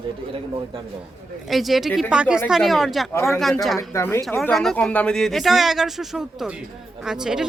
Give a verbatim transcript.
এটা কিন্তু অনেক দামি জামা। এই যে এটা কি পাকিস্তানি অর্গানজা? অর্গানজা অনেক দামি, কিন্তু আমরা কম দামে দিয়ে দিচ্ছি। এটাও এগারোশো সত্তর। আচ্ছা, এটা